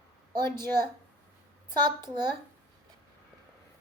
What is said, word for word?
acı, tatlı.